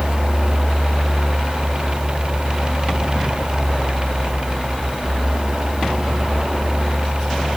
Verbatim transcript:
(no speech)